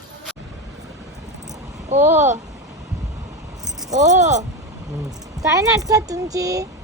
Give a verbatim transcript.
ओ ओ काय नाटकात तुमची?